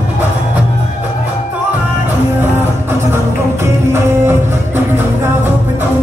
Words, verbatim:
(no speech)